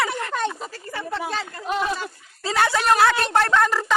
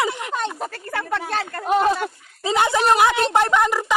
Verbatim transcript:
Tinasan yung aking five hundred